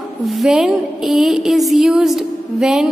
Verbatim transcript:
when A is used, when